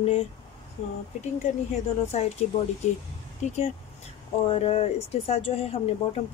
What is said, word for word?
हमने फिटिंग करनी है दोनों साइड की बॉडी की, ठीक है। और इसके साथ जो है हमने बॉटम